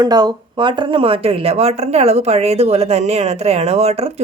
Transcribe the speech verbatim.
ഉണ്ടാവും. വാട്ടറിന് മാറ്റമില്ല. വാട്ടറിൻ്റെ അളവ് പഴയതുപോലെ തന്നെയാണ്. എത്രയാണ്? വാട്ടർ